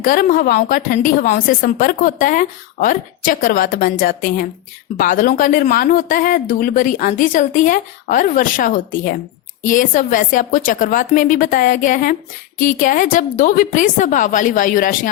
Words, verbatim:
गर्म हवाओं का ठंडी हवाओं से संपर्क होता है और चक्रवात बन जाते हैं। बादलों का निर्माण होता है, धूल भरी आंधी चलती है और वर्षा होती है। ये सब वैसे आपको चक्रवात में भी बताया गया है कि क्या है, जब दो विपरीत स्वभाव वाली वायु राशियां